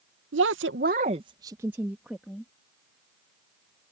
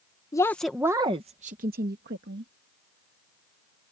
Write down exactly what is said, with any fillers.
"Yes, it was," she continued quickly.